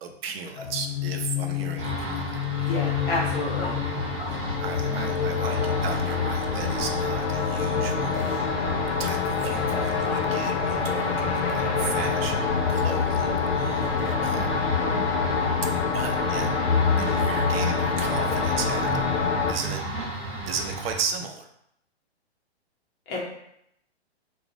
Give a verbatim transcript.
appearance, if I'm hearing you correctly. Yeah, absolutely. I I I like it. Now you're right, that is not the usual type of viewpoint you would get when talking about fashion, clothing, um, but yeah, you know, where you're gaining your confidence at, isn't it isn't it quite similar? And